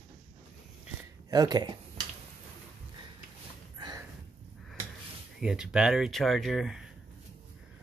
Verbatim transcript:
Okay. You got your battery charger.